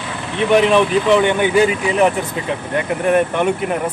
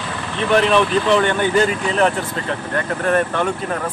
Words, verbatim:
ಈ ಬಾರಿ ನಾವು ದೀಪಾವಳಿಯನ್ನು ಇದೇ ರೀತಿಯಲ್ಲಿ ಆಚರಿಸಬೇಕಾಗ್ತದೆ. ಯಾಕಂದರೆ ತಾಲೂಕಿನ